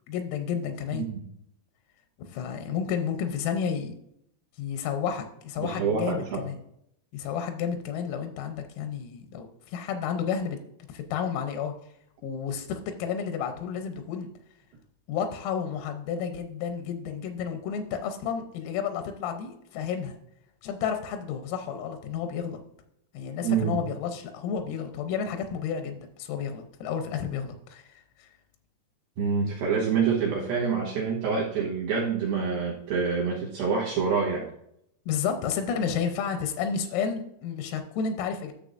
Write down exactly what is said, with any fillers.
جدا جدا كمان. مم. فممكن ممكن في ثانية ي- يسوحك يسوحك يسوحك جامد صح. كمان. يسوحك جامد كمان لو انت عندك، يعني لو في حد عنده جهل بت- بت- في التعامل مع الاي اي. وصيغة الكلام اللي تبعته له لازم تكون واضحة ومحددة جدا جدا جدا، ويكون انت اصلا الاجابة اللي هتطلع دي فاهمها، عشان تعرف تحدد هو صح ولا غلط. ان هو بيغلط، يعني الناس فاكره ان هو ما مم. بيغلطش، لا هو بيغلط، هو بيعمل حاجات مبهرة جدا، بس هو بيغلط في الاول وفي الاخر بيغلط. مم. فلازم انت تبقى فاهم عشان انت وقت الجد ما ت... ما تتسوحش وراه يعني. بالظبط، اصل انت مش هينفع تسالني سؤال مش هتكون انت عارف